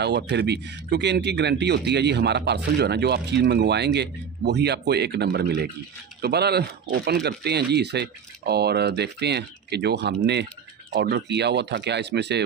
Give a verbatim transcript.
हुआ फिर भी, क्योंकि इनकी गारंटी होती है जी हमारा पार्सल जो है ना, जो आप चीज़ मंगवाएंगे वही आपको एक नंबर मिलेगी। तो बहरहाल ओपन करते हैं जी इसे और देखते हैं कि जो हमने ऑर्डर किया हुआ था क्या इसमें से